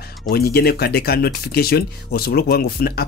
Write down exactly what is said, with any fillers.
onyige ne kadde ka notification osobola kubanga ofuna